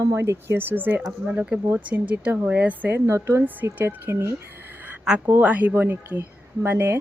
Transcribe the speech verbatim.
মই দেখি আছোঁ যে আপোনালোকে বহুত চিন্তিত হৈ আছে নতুন চিটেটখিনি আকৌ আহিব নেকি মানে